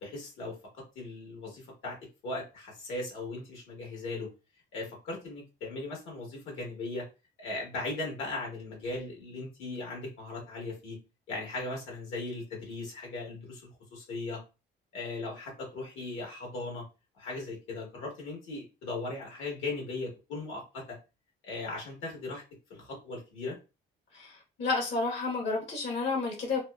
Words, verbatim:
بحيث لو فقدتِ الوظيفة بتاعتِك في وقت حساس أو أنتِ مش مجهزة له، آآ فكرتِ إنِّك تعملي مثلًا وظيفة جانبية آآ بعيدًا بقى عن المجال اللي أنتِ عندِك مهارات عالية فيه، يعني حاجة مثلًا زي التدريس، حاجة الدروس الخصوصية، آآ لو حتى تروحي حضانة أو حاجة زي كده، جربتِ إن أنتِ تدوّري على حاجة جانبية تكون مؤقتة آآ عشان تاخدي راحتِك في الخطوة الكبيرة؟ لأ، صراحة ما جرّبتش إن أنا أعمل كده